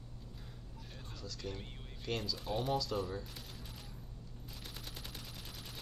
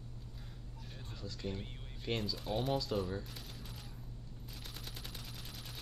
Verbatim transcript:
This game game's almost over.